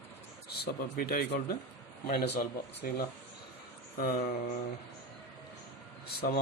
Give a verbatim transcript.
So அப்போ beta equal to minus alpha சரிங்களா. சம